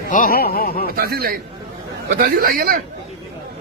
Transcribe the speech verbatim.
हाँ हाँ हाँ हाँ बतासी लाई बतासी लाइए ना।